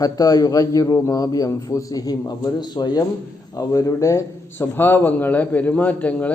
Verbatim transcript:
ഹത്താ യുഗയ്യിറു മാ ബി അൻഫുസിഹിം, അവർ സ്വയം അവരുടെ സ്വഭാവങ്ങളെ പെരുമാറ്റങ്ങളെ